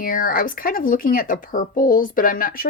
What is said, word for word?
Here, I was kind of looking at the purples, but I'm not sure